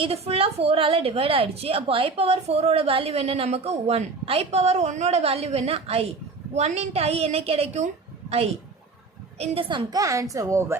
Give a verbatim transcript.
இது ஃபுல்லாக ஃபோரால் டிவைட் ஆகிடுச்சு. அப்போ ஐ பவர் ஃபோரோட வேல்யூ என்ன நமக்கு ஒன், ஐ பவர் ஒன்னோட வேல்யூ என்ன ஐ, ஒன் இன்ட்டு ஐ என்ன கிடைக்கும் ஐ. இந்த சம்க்கு ஆன்சர் ஓவர்.